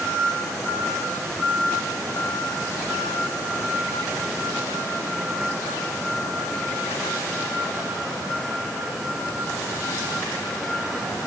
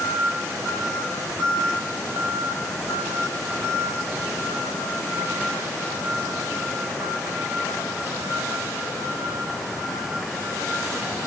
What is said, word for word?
(no speech)